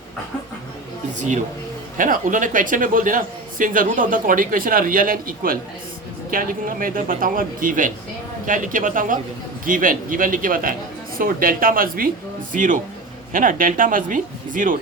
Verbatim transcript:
Zero, है ना। उन्होंने क्वेश्चन में बोल दिया ना, since the root of the quadratic equation are real and equal, क्या लिखूंगा मैं इधर बताऊंगा गिवन, क्या लिख के बताऊंगा गिवन, गिवन लिख के बताएं। So delta must be zero, है ना, डेल्टा मस्ट बी जीरो।